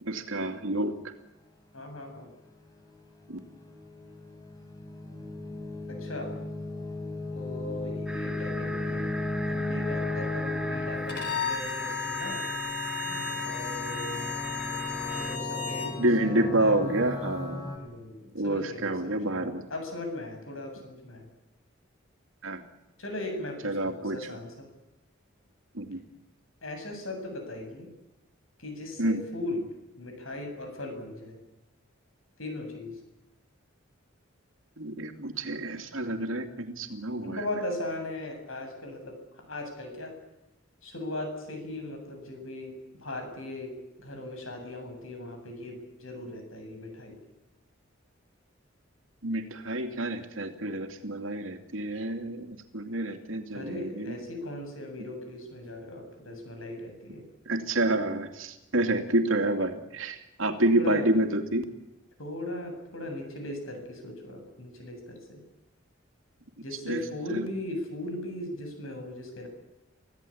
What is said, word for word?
इसका योग। हाँ हाँ अच्छा तो ये डिब्बा हो गया। हाँ वो उसका हो गया बाहर में। अब समझ में आया, थोड़ा अब समझ में आया। हाँ चलो एक मैं पूछता हूँ आपसे आसान सा। ऐसा शब्द बताइए कि जिससे फूल, मिठाई और फल बन जाए, तीनों चीज। ये मुझे ऐसा लग रहा है कहीं सुना हुआ है। बहुत आसान है आजकल, मतलब आजकल क्या शुरुआत से ही, मतलब जो भी भारतीय घरों में शादियां होती है वहां पे ये जरूर रहता है, ये मिठाई। मिठाई क्या रहता है? फिर रसमलाई रहती है, रसगुल्ले रहते हैं, जलेबी। ऐसी कौन से अमीरों की उसमें जा रहे हो आप, रसमलाई रहती है? अच्छा रहती तो है भाई, आप ही की पार्टी में तो थी। थोड़ा थोड़ा निचले स्तर की सोचो आप, निचले स्तर से, जिससे फूल भी फूल भी जिसमें हो, जिसके